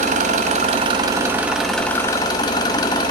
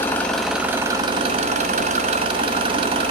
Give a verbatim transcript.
(no speech)